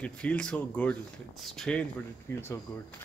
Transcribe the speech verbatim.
It feels so good. It's strange, but it feels so good.